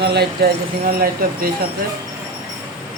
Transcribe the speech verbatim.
লাইটটা এই যে সিগন্যাল লাইটটা বেশ আছে